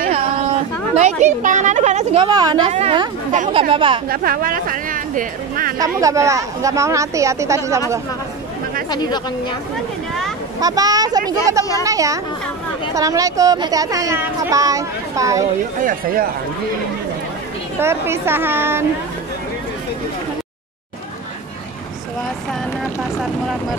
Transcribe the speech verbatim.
Nah ini panganannya karena nggak bawa Nas, kamu nggak bawa? Nggak bawa lah soalnya di rumah. Kamu nggak bawa? Nggak mau hati hati tadi sama gua. Makasih. Tadi udah kenyang. Papa seminggu ketemu Nah ya. Assalamualaikum, hati-hati. Bye bye. Ayah saya anjing. Perpisahan. Suasana pasar murah